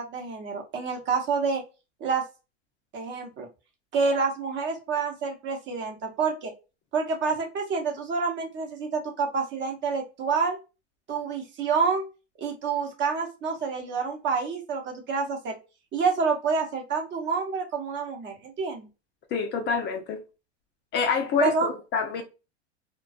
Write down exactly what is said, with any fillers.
de género. En el caso de las, ejemplo, que las mujeres puedan ser presidentas. ¿Por qué? Porque para ser presidenta tú solamente necesitas tu capacidad intelectual, tu visión y tus ganas, no sé, de ayudar a un país, de lo que tú quieras hacer. Y eso lo puede hacer tanto un hombre como una mujer, ¿entiendes? Sí, totalmente. Eh, hay puestos Pero, también